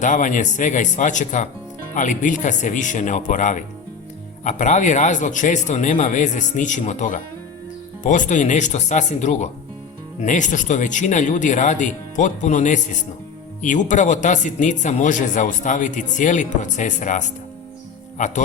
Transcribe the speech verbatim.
davanje svega i svačega, ali biljka se više ne oporavi. A pravi razlog često nema veze s ničim od toga. Postoji nešto sasvim drugo. Nešto što većina ljudi radi potpuno nesvjesno. I upravo ta sitnica može zaustaviti cijeli proces rasta. A to